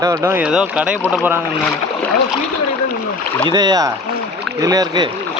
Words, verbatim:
ஏதோ கடை போட்டு போறாங்க. இதையா இதுல இருக்கு.